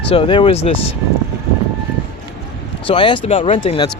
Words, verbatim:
So there was this, so I asked about renting that